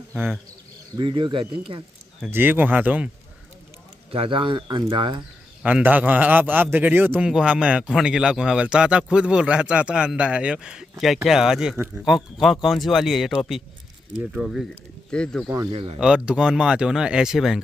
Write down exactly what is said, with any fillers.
हाँ। वीडियो कहते हैं क्या जी को? हाँ तुम चाचा अंधा है। अंधा कहाँ? आप आप दगड़ियो तुम को हाँ मैं कौन गिला को हाँ बोल? चाचा खुद बोल रहा है चाचा अंधा है। ये क्या क्या आज कौन कौन कौन सी वाली है ये टॉपी? ये टॉपी ते दुकान है और दुकान में आते हो ना ऐसे बैंक